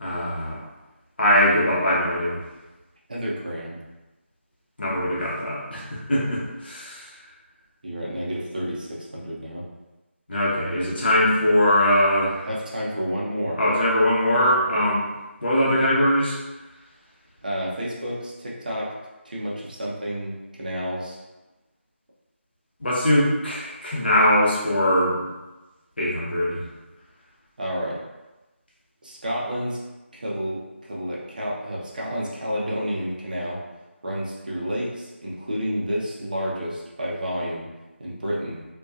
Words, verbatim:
Uh, I give up. I have no idea. Heather Crane. Not really got that. You're at negative thirty-six hundred now. Okay, is it time for... Uh... I have time for one more. Oh, time for one more? Um, what are the other categories? Uh, Facebook's, TikTok, Too Much of Something, Canals. Let's do c- Canals for eight hundred. Alright. Scotland's Cal- Cal- Cal- uh, Scotland's Caledonian Canal runs through lakes, including this largest by volume in Britain,